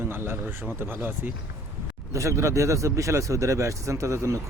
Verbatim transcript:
আল্লাহর রহমতে ভালো আছি। দর্শক যারা দুই হাজার চব্বিশ সালে সৌদি আরবে আসতেছেন তাদের জন্য